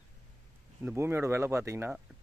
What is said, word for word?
இந்த பூமியோட விலை பார்த்தீங்கன்னா